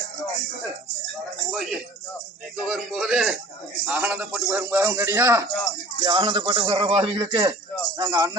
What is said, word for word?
எங்க வரும்போது ஆனந்தப்பட்டு வரும்போது ஆனந்தப்பட்டு வர்ற பாவிகளுக்கு நாங்க அண்ணன்